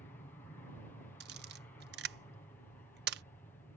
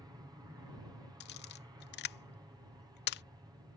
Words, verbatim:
(no speech)